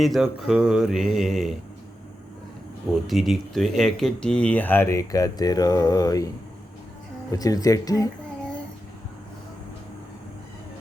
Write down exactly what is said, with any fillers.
দক্ষ রে অতিরিক্ত একটি হারেকাতে রয় অতিরিক্ত একটি